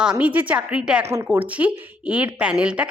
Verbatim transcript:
আমি যে চাকরিটা এখন করছি এর প্যানেলটা